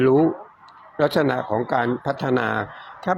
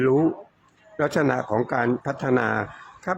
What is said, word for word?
รู้ลักษณะของการพัฒนาครับ